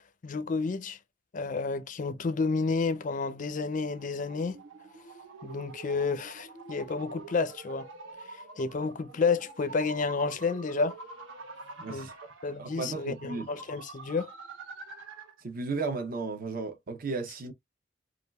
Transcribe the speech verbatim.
Djokovic, heu, qui ont tout dominé pendant des années et des années. Donc, heu, il y avait pas beaucoup de place, tu vois? Il y avait pas beaucoup de place, tu pouvais pas gagner un grand chelem déjà. Ouais, c'est Donc ça. top Alors dix, maintenant, c'est gagner un plus, grand chelem, c'est dur. c'est plus ouvert maintenant. Enfin, genre, ok, il y a six.